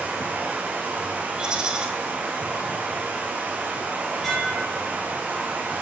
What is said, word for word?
(no speech)